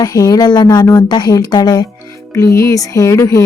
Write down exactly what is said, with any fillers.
ಹೇಳಲ್ಲ ನಾನು ಅಂತ ಹೇಳ್ತಾಳೆ. ಪ್ಲೀಸ್ ಹೇಳು ಹೇಳು